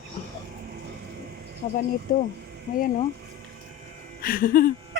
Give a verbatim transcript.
Haba nito. Ayan, oh.